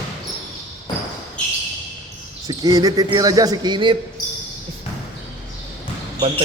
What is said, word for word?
Si Kinit, titira dyan, si Kinit.